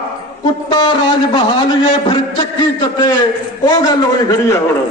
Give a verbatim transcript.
ਕੁੱਤਾ ਰਾਜ ਬਹਾਲੀਏ ਫਿਰ ਚੱਕੀ ਚੱਟੇ ਉਹ ਗੱਲ ਹੋਈ ਖੜੀ ਆ ਹੁਣ।